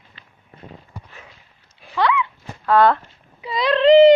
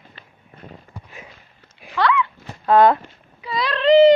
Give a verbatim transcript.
Hah? Hah? Kering.